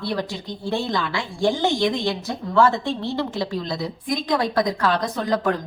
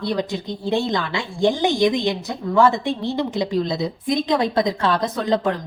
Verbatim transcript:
ஆகியவற்றிற்கு இடையிலான எல்லை எது என்ற விவாதத்தை மீண்டும் கிளப்பியுள்ளது. சிரிக்க வைப்பதற்காக சொல்லப்படும்